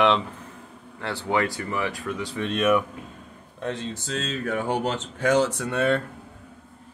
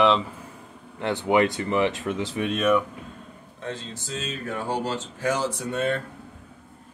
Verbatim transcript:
Um, that's way too much for this video. As you can see, we got a whole bunch of pellets in there.